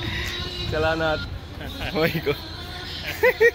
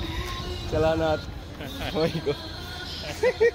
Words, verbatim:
Salamat. Hoy ko.